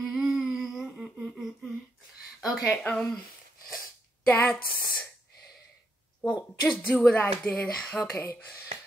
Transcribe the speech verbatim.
Okay, um, that's, well, just do what I did. Okay.